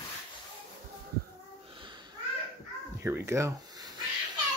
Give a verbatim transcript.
Here we go.